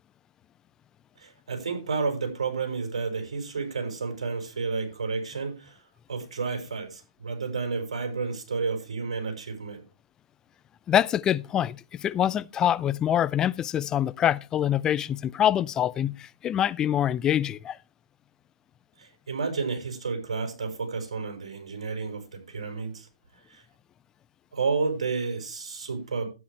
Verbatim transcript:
I think part of the problem is that the history can sometimes feel like a collection of dry facts rather than a vibrant story of human achievement. That's a good point. If it wasn't taught with more of an emphasis on the practical innovations in problem solving, it might be more engaging. Imagine a history class that focused on the engineering of the pyramids or the super